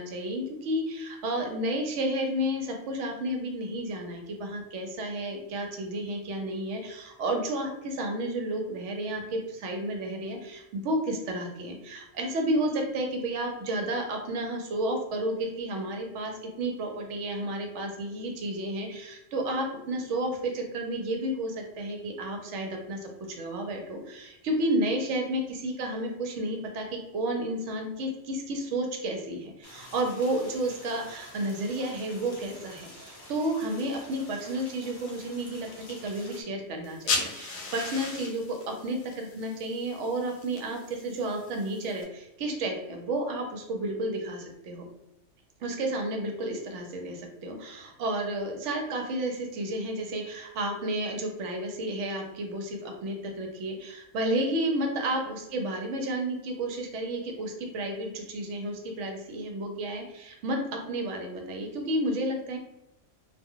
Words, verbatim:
चाहिए क्योंकि अ, नए शहर में सब कुछ आपने अभी नहीं जाना है कि वहाँ कैसा है, क्या चीज़ें हैं, क्या नहीं है और जो आपके सामने जो लोग रह रहे हैं, आपके साइड में रह रहे हैं, वो किस तरह के हैं। ऐसा भी हो सकता है कि भई आप ज़्यादा अपना शो ऑफ करोगे कि हमारे पास इतनी प्रॉपर्टी है, हमारे पास ये चीज़ें हैं, तो आप अपना शो ऑफ के चक्कर में ये भी हो सकता है कि आप शायद अपना सब कुछ गँवा बैठो। क्योंकि नए शहर में किसी का हमें कुछ नहीं पता कि कौन इंसान कि किसकी सोच कैसी है और वो जो उसका नज़रिया है वो कैसा है। तो हमें अपनी पर्सनल चीज़ों को मुझे नहीं लगता कि कभी भी शेयर करना चाहिए। पर्सनल चीज़ों को अपने तक रखना चाहिए और अपने आप जैसे जो आपका नेचर है, किस टाइप का है, वो आप उसको बिल्कुल दिखा सकते हो। उसके सामने बिल्कुल इस तरह से दे सकते हो और शायद काफ़ी ऐसी चीज़ें हैं जैसे आपने जो प्राइवेसी है आपकी वो सिर्फ़ अपने तक रखिए। भले ही मत आप उसके बारे में जानने की कोशिश करिए कि उसकी प्राइवेट जो चीज़ें हैं, उसकी प्राइवेसी है वो क्या है, मत अपने बारे में बताइए क्योंकि मुझे लगता है